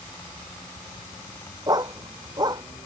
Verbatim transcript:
(no speech)